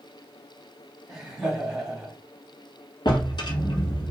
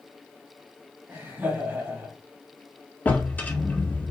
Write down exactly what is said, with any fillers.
(no speech)